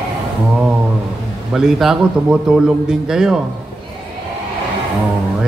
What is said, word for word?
Oh, balita ko, tumutulong din kayo. Oh,